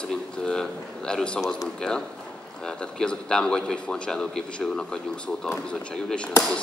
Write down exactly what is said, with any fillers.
Szerint erről szavaznunk kell. Tehát ki az, aki támogatja, hogy Fontx Sándor képviselő úrnak adjunk szót a bizottság ülésén?